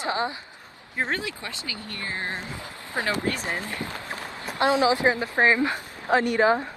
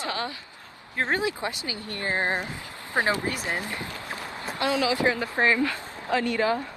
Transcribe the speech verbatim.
Uh, you're really questioning here for no reason. I don't know if you're in the frame, Anita.